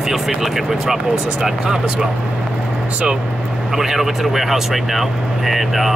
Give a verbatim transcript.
Feel free to look at winthrop wholesalers dot com as well. So I'm going to head over to the warehouse right now and uh,